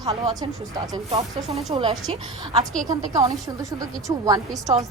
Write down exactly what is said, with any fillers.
ভালো আছেন, সুস্থ আছেন। টপ সেশনে চলে আসছি আজকে। এখান থেকে অনেক সুন্দর সুন্দর কিছু ওয়ান পিস টপস